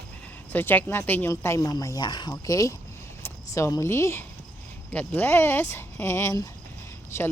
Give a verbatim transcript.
So, check natin yung time mamaya. Okay? So, muli, God bless and